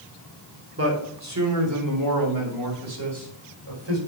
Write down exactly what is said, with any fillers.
But sooner than the moral metamorphosis, a phys